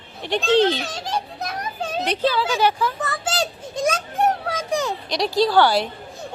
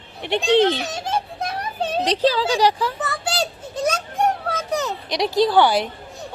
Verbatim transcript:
এটা কি দেখি আমাকে দেখা এটা কি হয়